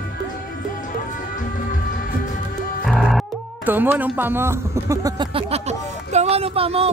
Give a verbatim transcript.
Toma, não pamão. Toma no pamão.